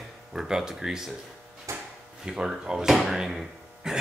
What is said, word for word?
we're about to grease it. People are always wondering